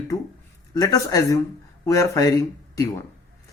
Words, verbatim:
T two. Let us assume we are firing T one.